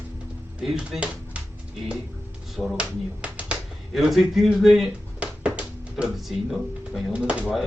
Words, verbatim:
тиждень і сорок днів. І оцей тиждень традиційно ми його називаємо